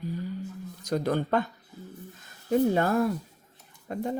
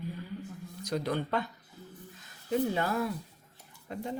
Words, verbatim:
Hmm. So, doon pa. Yun lang. Padala.